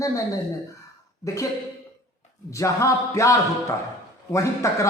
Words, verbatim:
नहीं नहीं नहीं देखिए, जहां प्यार होता है वहीं तकरार